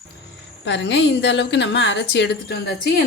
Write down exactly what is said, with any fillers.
பாருங்கள், இந்த அளவுக்கு நம்ம அரைச்சி எடுத்துகிட்டு வந்தாச்சு.